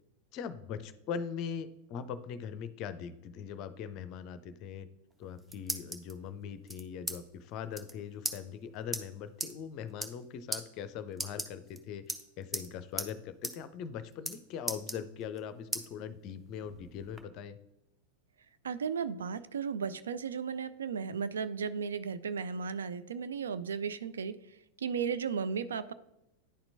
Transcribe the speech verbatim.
अच्छा, बचपन में आप अपने घर में क्या देखती थी जब आपके यहाँ मेहमान आते थे? तो आपकी जो मम्मी थी या जो आपके फादर थे, जो फैमिली के अदर मेंबर थे, वो मेहमानों के साथ कैसा व्यवहार करते थे? कैसे इनका स्वागत करते थे? आपने बचपन में क्या ऑब्ज़र्व किया? अगर आप इसको थोड़ा डीप में और डिटेल में बताएँ। अगर मैं बात करूँ बचपन से जो मैंने अपने मेह मतलब जब मेरे घर पे मेहमान आते थे, मैंने ये ऑब्ज़र्वेशन करी कि मेरे जो मम्मी-पापा